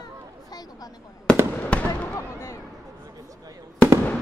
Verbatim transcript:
最後かねこれ。最後かもね。